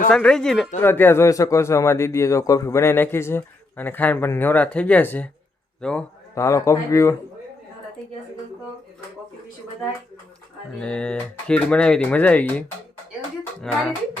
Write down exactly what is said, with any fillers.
સન રહી ગઈ ને તો અત્યારે જોઈ શકો છો અમારી દીદીએ જો કોફી બનાવી નાખી છે અને ખાઈને પણ નેવરા થઈ ગયા છે જો તો હાલો કોફી પીવો અને ખીર બનાવી હતી મજા આવી ગઈ હા